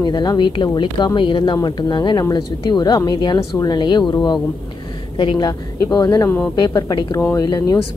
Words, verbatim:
இதெல்லாம் வீட்டில் ஒழிக்காமல் இருந்தால் மட்டும்தாங்க நம்மளை சுற்றி ஒரு அமைதியான சூழ்நிலையே உருவாகும். சரிங்களா? இப்போ வந்து நம்ம பேப்பர் படிக்கிறோம், இல்லை நியூஸ்